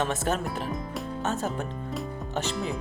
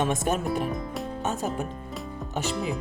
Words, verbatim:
नमस्कार मित्रांनो, आज आपण अश्मयुग